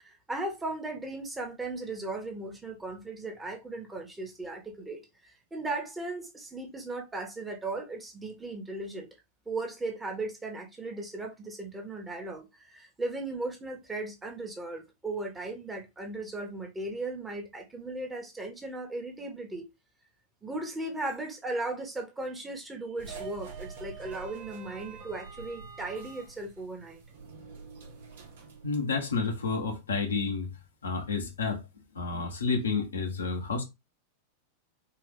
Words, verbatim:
I have found that dreams sometimes resolve emotional conflicts that I couldn't consciously articulate. In that sense, sleep is not passive at all, it's deeply intelligent. Poor sleep habits can actually disrupt this internal dialogue, leaving emotional threads unresolved. Over time, that unresolved material might accumulate as tension or irritability. Good sleep habits allow the subconscious to do its work. It's like allowing the mind to actually tidy itself overnight. Mm, That's metaphor of tidying uh, is apt. Uh, sleeping is a house